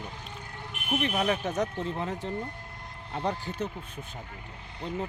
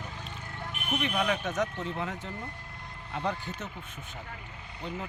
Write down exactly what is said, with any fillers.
খুবই ভালো একটা জাত পরিবহনের জন্য, আবার খেতেও খুব সুস্বাদু। অন্য